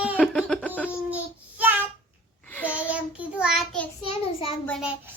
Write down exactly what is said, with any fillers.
શાક તેમ કીધું આ ટેક્સીનું શાક બનાય